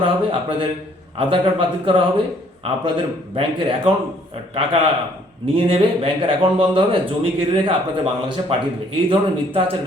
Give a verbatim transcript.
করা হবে, আপনাদের আধার কার্ড বাতিল করা হবে, আপনাদের ব্যাংকের অ্যাকাউন্ট টাকা নিয়ে নেবে, ব্যাংকের অ্যাকাউন্ট বন্ধ হবে, জমি কেড়ে রেখে আপনাদের বাংলাদেশে পাঠিয়ে দেবে। এই ধরনের মিথ্যা আছে